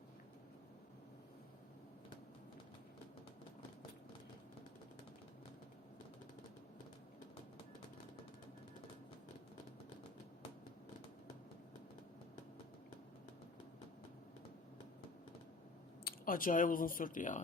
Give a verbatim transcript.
Acayip uzun sürdü ya.